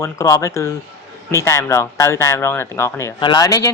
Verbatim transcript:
មុនគ្រាប់ឯគឺនេះតែម្ដងទៅតែម្ដងអ្នកទាំងអស់គ្នាឥឡូវនេះយើង